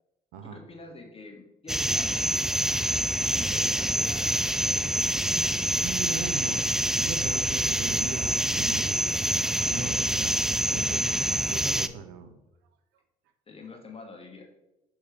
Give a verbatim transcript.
¿Tú qué Ajá. opinas de que, fíjate, ¿no? Sí, bueno, yo creo que hoy en día el amor está, eh, esa cosa no. De lenguaje humano, diría.